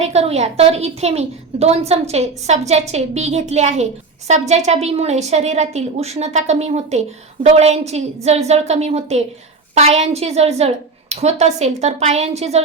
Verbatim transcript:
करूया. तर इथे मी दोन चमचे सब्जाचे बी घेतले आहे. सब्जाच्या बीमुळे शरीरातील उष्णता कमी होते, डोळ्यांची जळजळ कमी होते, पायांची जळजळ होत असेल तर पायांची जळजळ